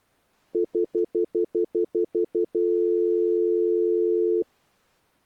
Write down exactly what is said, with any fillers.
(no speech)